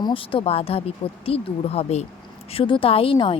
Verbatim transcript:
সমস্ত বাধা বিপত্তি দূর হবে। শুধু তাই নয়,